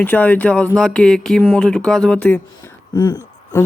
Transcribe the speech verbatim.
Помічаються ознаки, які можуть указувати